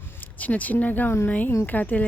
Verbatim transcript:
చిన్న చిన్నగా ఉన్నాయి, ఇంకా తెలి